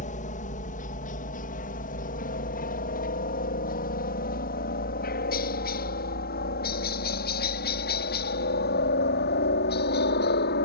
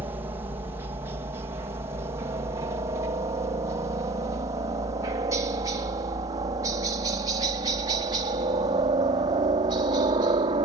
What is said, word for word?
(no speech)